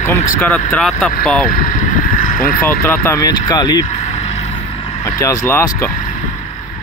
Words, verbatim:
Como que os caras tratam pau. Como faz o tratamento de calibre. Aqui as lascas, ó.